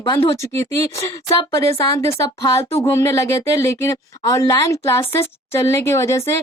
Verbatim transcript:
बंद हो चुकी थी, सब परेशान थे, सब फालतू घूमने लगे थे। लेकिन ऑनलाइन क्लासेस चलने की वजह से